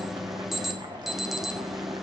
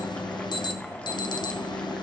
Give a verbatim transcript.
(no speech)